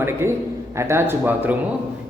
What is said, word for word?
మనకి attach bathroom